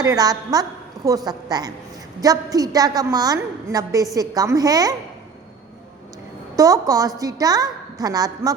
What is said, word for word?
ऋणात्मक हो सकता है। जब थीटा का मान नब्बे से कम है तो कॉस थीटा धनात्मक